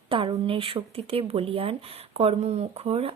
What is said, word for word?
তারুণ্যের শক্তিতে বলীয়ান, কর্মমুখর